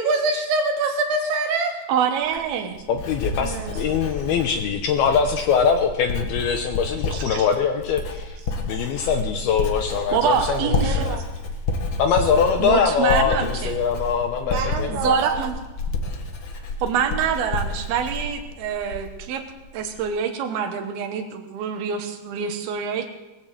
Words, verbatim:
گذاشته بود واسه بسره؟ آره خب دیگه پس این نمیشه دیگه، چون حالا اصلا شوهرم اوپن ریلیشن باشه دیگه، خانواده یعنی که دیگه نیستم دوستا باشم. بابا این من من زارا رو دارم. مطمئنم که من بس زارا خب من ندارمش، ولی توی استوریایی که اومده بود، یعنی ریو ریستوریایی